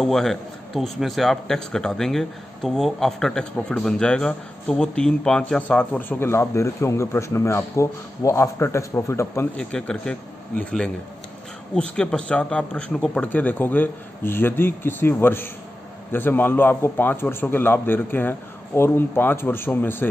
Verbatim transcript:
हुआ है तो उसमें से आप टैक्स घटा देंगे तो वो आफ्टर टैक्स प्रॉफिट बन जाएगा। तो वो तीन पाँच या सात वर्षों के लाभ दे रखे होंगे प्रश्न में आपको, वो आफ्टर टैक्स प्रॉफिट अपन एक एक करके लिख लेंगे। उसके पश्चात आप प्रश्न को पढ़ के देखोगे, यदि किसी वर्ष, जैसे मान लो आपको पाँच वर्षों के लाभ दे रखे हैं और उन पाँच वर्षों में से